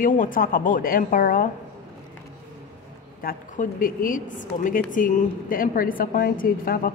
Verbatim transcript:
You won't talk about the Emperor. That could be it. But me getting the Emperor disappointed. Five